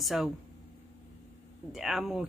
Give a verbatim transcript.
So I'm going